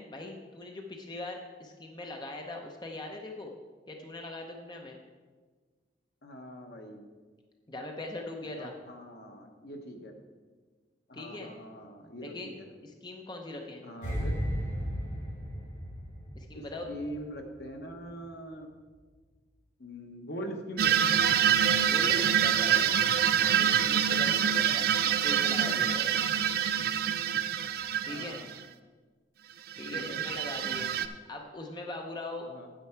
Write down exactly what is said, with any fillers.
भाई तूने जो पिछली बार स्कीम में लगाया था उसका याद है तेरे को, या चूना लगाया था तूने हमें, हाँ भाई। जहाँ में पैसा डूब गया था। तो हाँ ये ठीक है। ठीक हाँ है, हाँ हाँ हाँ, ये तो ठीक है। लेकिन स्कीम कौन सी रखें? हाँ फिर स्कीम बताओ। स्कीम रखते हैं ना, गोल्ड स्कीम रखते हैं। गोल्ड में पैसा है, मान ले तूने बीस हजार रुपये पैसा गोल्ड में लगा दिया सौ, ठीक है। हाँ ठीक है, इसमें लगा दिए। अब उसमें बाबू राव हाँ